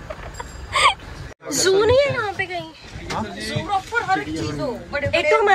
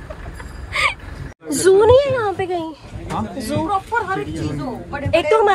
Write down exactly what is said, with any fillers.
जू नहीं है यहाँ पे कहीं? जू प्रॉपर हर एक चीज हो। एक तो